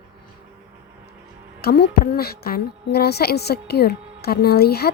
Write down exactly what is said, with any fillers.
Kamu pernah kan ngerasa insecure karena lihat